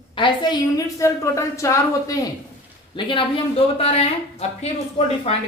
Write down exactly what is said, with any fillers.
ऐसे unit cell total चार होते हैं, लेकिन अभी हम दो बता रहे हैं। अब फिर उसको डिफाइन